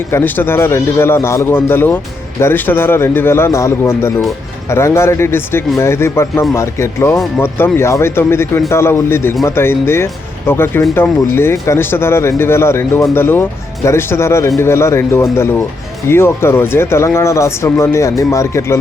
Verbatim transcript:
కనిష్ట ధర రెండు వేల నాలుగు వందలు, గరిష్ట ధర రెండు వేల నాలుగు వందలు. రంగారెడ్డి డిస్టిక్ మెహదీపట్నం మార్కెట్లో మొత్తం యాభై తొమ్మిది క్వింటాల ఉల్లి దిగుమతి అయింది. ఒక క్వింటం ఉల్లి కనిష్ట ధర రెండు వేల రెండు వందలు, గరిష్ట ధర రెండు వేల రెండు వందలు. ఈ ఒక్క రోజే తెలంగాణ రాష్ట్రంలోని అన్ని మార్కెట్లలో